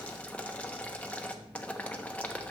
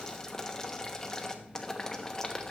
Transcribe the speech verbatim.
(no speech)